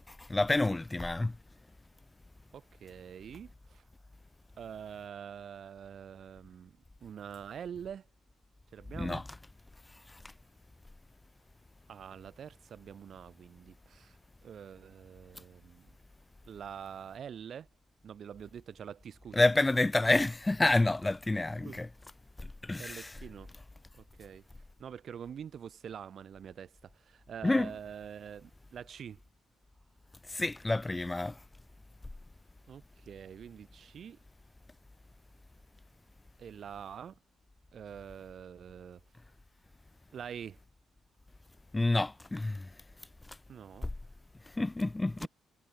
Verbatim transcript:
La penultima. Ok. Uh, una L. Ce l'abbiamo? No. Alla terza abbiamo una A, quindi. Uh, la L? No, l'abbiamo detta già la T, scusa. L'hai appena detta la L? Ah no, la T neanche. L T no. Ok. No, perché ero convinto fosse l'ama nella mia testa. Uh, la C. Sì, la prima. Ok, quindi C. E la A. Uh, la E. No. No.